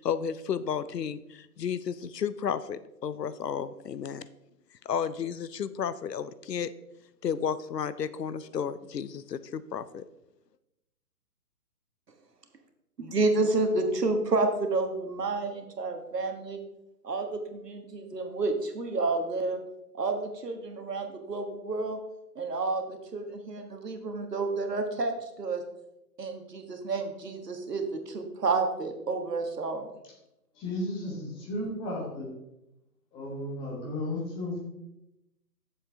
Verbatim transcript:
over his football team. Jesus, the true prophet over us all. Amen. Oh, Jesus, the true prophet over the kid that walks around at that corner store. Jesus, the true prophet. Jesus is the true prophet over my entire family, all the communities in which we all live, all the children around the global world, and all the children here in the lead room and those that are attached to us. In Jesus' name, Jesus is the true prophet over us all. Jesus is the true prophet over my grandchildren.